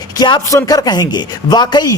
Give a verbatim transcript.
कि आप सुनकर कहेंगे वाकई